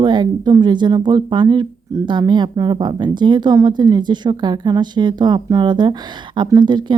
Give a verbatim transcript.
একদম রিজনেবল পানির দামে আপনারা পাবেন। যেহেতু আমাদের নিজস্ব কারখানা সেহেতু আপনারা আপনাদেরকে